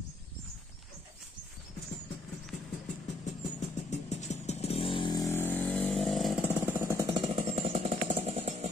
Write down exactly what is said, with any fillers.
(no speech)